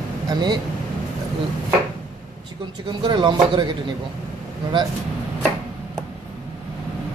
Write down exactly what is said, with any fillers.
আমি চিকন চিকন করে লম্বা করে কেটে নিব। আপনারা